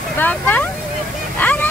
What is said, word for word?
Baba?